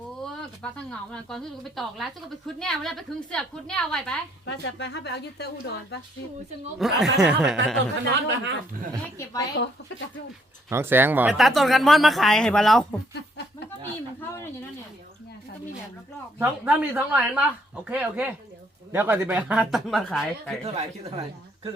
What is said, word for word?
โอ้กับปลาทั้งเหงาก่อนที่จะไปตอกแล้วจะก็ไปคุดแนวแล้วไปคึงเสือกคุดแนวไว้ไปปลาจะไปให้ไปเอายึดเตออุดรปะอูสงบไปต้นขนอนไปฮะเก็บไว้น้องแสงบอกไปตัดต้นกันมอนมาขายให้ปลาเรามันก็มีมันเข้าอย่างนั้นเนี่ยก็มีแบบรอบๆท้องถ้ามีท้องหน่อยเห็นปะโอเคโอเคเดี๋ยวก่อนจะไปหาต้นมาขายคิดเท่าไหร่คิดเท่าไหร่